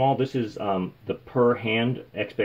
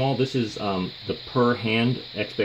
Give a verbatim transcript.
This is um, the per hand expectation.